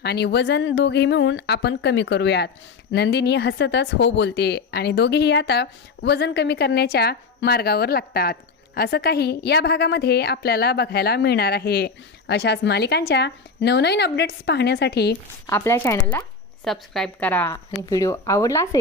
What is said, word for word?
आणि वजन दोघे मिळून आपण कमी करूयात। नंदिनी हसतच हो बोलते आणि दोघेही आता वजन कमी करण्याच्या मार्गावर लागतात। असं काही या भागामध्ये आपल्याला बघायला मिळणार आहे। अशाच मालिकांच्या नवनवीन अपडेट्स पाहण्यासाठी आपल्या चॅनलला सबस्क्राईब करा आणि व्हिडिओ आवडला असेल